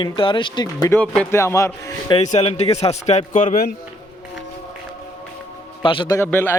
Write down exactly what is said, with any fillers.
interesting video পেতে আমার এই চ্যানেলটিকে সাবস্ক্রাইব করবেন, পাশে থাকা বেল